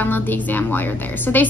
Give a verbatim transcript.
download the exam while you're there. So they